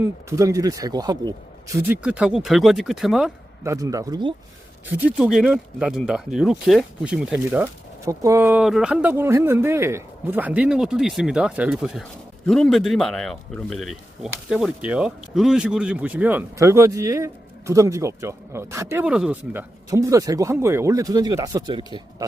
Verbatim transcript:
도장지를 제거하고 주지 끝하고 결과지 끝에만 놔둔다. 그리고 주지 쪽에는 놔둔다. 이렇게 보시면 됩니다. 적과를 한다고는 했는데 모두 안 돼 있는 것들도 있습니다. 자, 여기 보세요. 요런 배들이 많아요. 요런 배들이. 이거 떼버릴게요. 요런 식으로 지금 보시면 결과지에 도장지가 없죠. 어, 다 떼버려서 그렇습니다. 전부 다 제거한 거예요. 원래 도장지가 났었죠. 이렇게